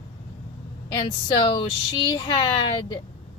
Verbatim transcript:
And so she had